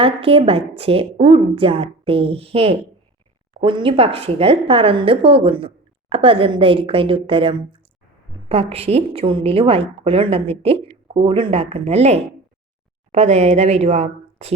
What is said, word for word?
के बच्चे उड़ जाते हैं. കുഞ്ഞു പക്ഷികൾ പറന്നു പോകുന്നു. അപ്പം അതെന്തായിരിക്കും അതിൻ്റെ ഉത്തരം? പക്ഷി ചുണ്ടിൽ വൈക്കോൽ കൊണ്ടുവന്നിട്ട് കൂടുണ്ടാക്കുന്നല്ലേ. അപ്പം അതേതാ വരുക?